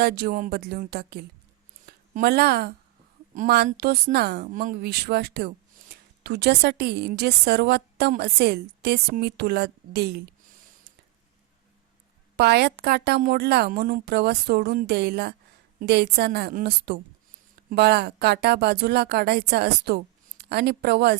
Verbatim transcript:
जीवन बदलून टाकेल. मला मानतोस ना, मग विश्वास ठेव. तुझ्यासाठी जे सर्वोत्तम असेल तेच मी तुला देईल. पायात काटा मोडला म्हणून प्रवास सोडून द्यायला द्यायचा ना नसतो बाळा. काटा बाजूला काढायचा असतो आणि प्रवास